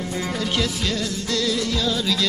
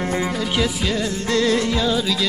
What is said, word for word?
Herkes geldi yar geldi.